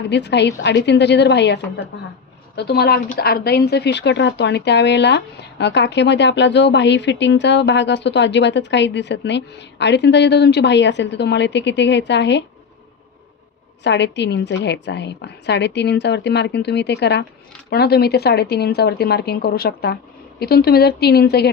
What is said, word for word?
अगदीच काहीच अडीच इंचाची जर बाही असेल तर पहा, तर तुम्हाला अगदीच अर्धा इंच फिश कट राहतो आणि त्यावेळेला काखेमध्ये आपला जो बाही फिटिंगचा भाग असतो तो अजिबातच काहीच दिसत नाही. अडीच इंचाची जर तुमची बाही असेल तर तुम्हाला इथे किती घ्यायचं आहे, साडेतीन इंच घ्यायचं आहे. पहा साडेतीन इंचावरती मार्किंग तुम्ही इथे करा. पुन्हा तुम्ही इथे साडेतीन इंचावरती मार्किंग करू शकता. इथून तुम्ही जर तीन इंच घेतलं